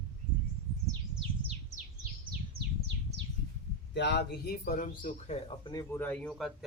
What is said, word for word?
त्याग ही परम सुख है, अपने बुराइयों का